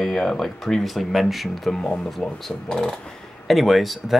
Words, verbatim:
I uh, like previously mentioned them on the vlog, so whatever. Anyways, then